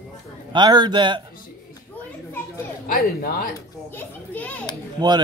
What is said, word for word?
I heard that. I did not. Yes, you did. What?